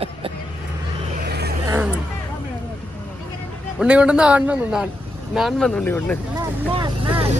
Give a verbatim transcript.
ഉണ്ണി കൊണ്ട് നാൻ വന്നു നാൻ നാൻ വന്നു ഉണ്ണി കൊണ്ട്